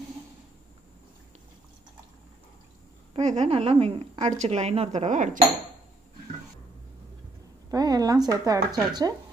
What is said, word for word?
இப்போ இதை நல்லா மிங் அடிச்சுக்கலாம், இன்னொரு தடவை அடிச்சுக்கலாம். இப்போ எல்லாம் சேர்த்து அடித்தாச்சு.